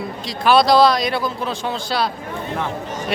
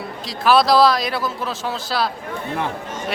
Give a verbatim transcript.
কি খাওয়া দাওয়া এরকম কোনো সমস্যা না?